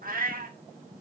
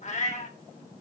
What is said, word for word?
(no speech)